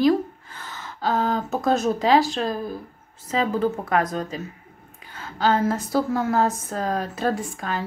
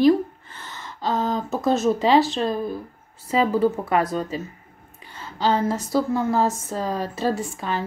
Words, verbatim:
Покажу теж, все буду показувати. Наступна в нас традисканія.